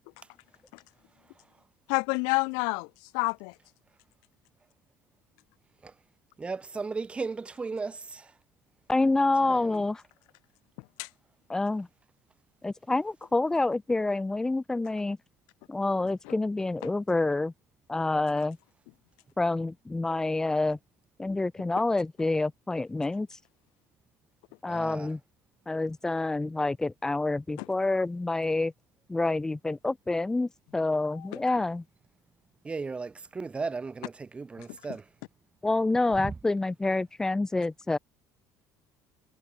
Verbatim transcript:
Peppa, no, no. Stop it. Yep, somebody came between us. I know. Uh, it's kind of cold out here. I'm waiting for my... Well, it's going to be an Uber uh, from my uh, endocrinology appointment. Um, uh. I was done like an hour before my ride even opened, so yeah. Yeah, you're like, screw that, I'm gonna take Uber instead. Well, no, actually my paratransit uh,